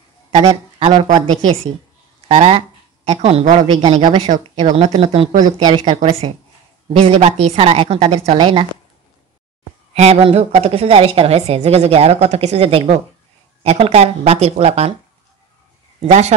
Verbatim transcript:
তাদের আলোর পথ দেখিয়েছি। তারা এখন বড় বিজ্ঞানী, গবেষক এবং নতুন নতুন প্রযুক্তি আবিষ্কার করেছে। বিজলি বাতি ছাড়া এখন তাদের চলেই না। হ্যাঁ বন্ধু, কত কিছু যে আবিষ্কার হয়েছে, যুগে যুগে আরো কত কিছু যে দেখব। এখনকার বাতির পোলাপান যা